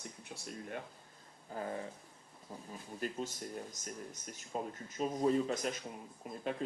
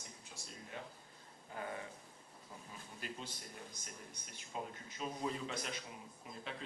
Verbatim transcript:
ces cultures cellulaires. Euh, on, on dépose ces, ces, ces supports de culture. Vous voyez au passage qu'on qu'on met pas que